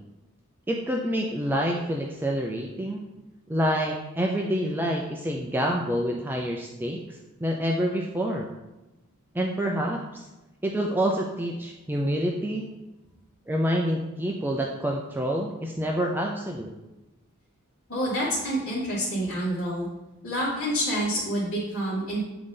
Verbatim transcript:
It could make life feel exhilarating, like everyday life is a gamble with higher stakes than ever before. And perhaps it will also teach humility, reminding people that control is never absolute. Oh, that's an interesting angle. Luck and chance would become